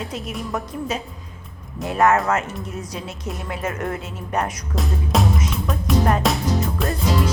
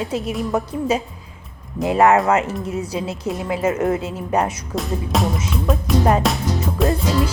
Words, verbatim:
İnternete gireyim bakayım da neler var İngilizce, ne kelimeler öğreneyim. Ben şu kızla bir konuşayım bakayım, ben çok özlemişim.